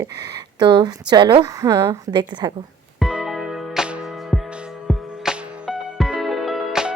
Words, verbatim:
তো চলো দেখতে থাকো।